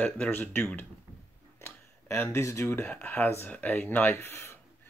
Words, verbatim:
there's a dude, and this dude has a knife